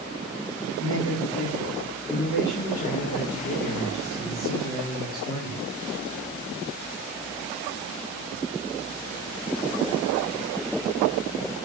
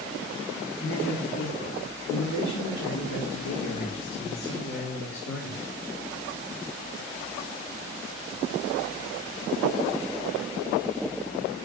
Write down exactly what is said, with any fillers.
Negative relation change the behavior just as well in the story.